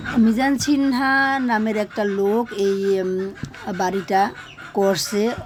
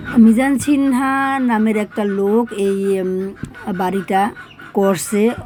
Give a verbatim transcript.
মিজান সিনহা নামের একটা লোক এই বাড়িটা করছে।